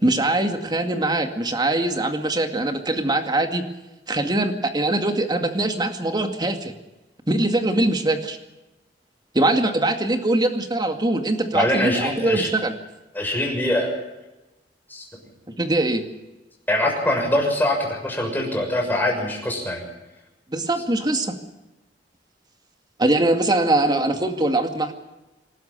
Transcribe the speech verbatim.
مش عايز اتخانق معاك، مش عايز اعمل مشاكل، انا بتكلم معاك عادي. خلينا يعني انا دلوقتي انا بتناقش معاك في موضوع تافه، مين اللي فاكر ومين اللي مش فاكر؟ يا معلم ابعت لي اللينك قول لي يلا نشتغل على طول، انت بتبعت لي اللينك على طول يلا نشتغل. عشرين دقيقة. عشرين دقيقة ايه؟ يعني معاك كان حداشر ساعة، كانت حداشر وتلت وقتها، فعادي مش قصة يعني. بالظبط مش قصة. يعني مثلا انا انا انا خنت ولا عملت معاك